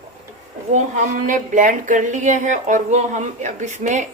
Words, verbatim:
वो हमने ब्लेंड कर लिए हैं और वो हम अब इसमें